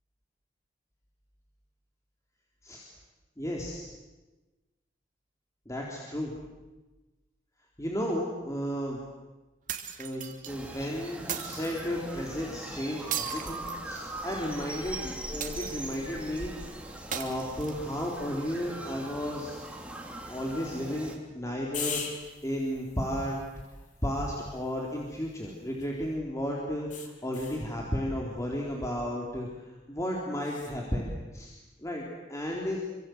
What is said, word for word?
Yes, that's true. You know, uh, uh, when you said uh, presents change everything, I reminded, uh, it reminded me of how earlier I was always living neither in part, past or in future, regretting what uh, already happened or worrying about uh, what might happen. Right. And